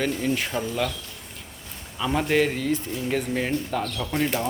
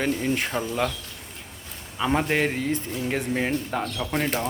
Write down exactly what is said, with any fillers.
ইনশাল্লাহ আমাদের reach engagement যখনই ডাউন